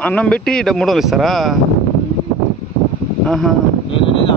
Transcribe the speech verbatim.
అన్నం పెట్టి మూడు వందలు ఇస్తారా?